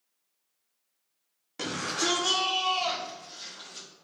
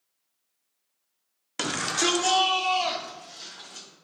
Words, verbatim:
(no speech)